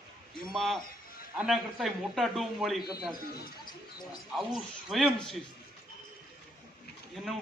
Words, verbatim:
એમાં આના કરતાં મોટા ડોમ વાળી કથા છે. આવું સ્વયં શિસ્ત એનું